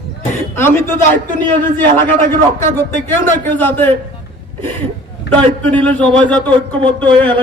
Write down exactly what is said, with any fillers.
আমি তো দায়িত্ব নিয়ে এসেছি এলাকাটাকে রক্ষা করতে, কেউ না কেউ যাতে দায়িত্ব নিলে সবাই যাতে ঐক্যবদ্ধ হয়ে